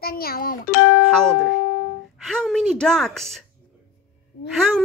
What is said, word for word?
How old are you? How many ducks? How